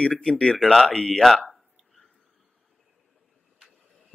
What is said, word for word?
இருக்கின்றீர்களா ஐயா?